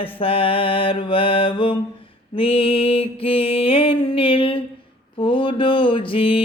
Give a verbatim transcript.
സർവവും നീക്കി എന്നിൽ പുതുജീ